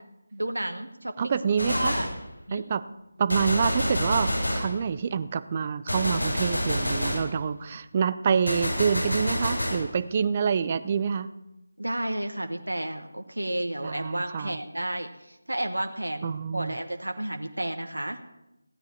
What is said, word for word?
ดูหนังช้อปเอาแบบนี้ไหมคะไอ้แบบประมาณว่าถ้าเกิดว่าครั้งไหนที่แอมกลับมาเข้ามากรุงเทพหรืออะไรเงี้ยเราเรานัดไปเดินกันดีไหมคะหรือไปกินอะไรอย่างเงี้ยดีไหมคะได้เลยค่ะพี่แต่โอเคเดี๋ยวได้แอมวางแผค่ะนได้ถ้าแอมวางแผนอ๋อ ก่อนแล้วแอมจะทักไปหาพี่แต่นะคะ